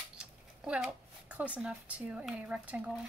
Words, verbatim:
well, close enough to a rectangle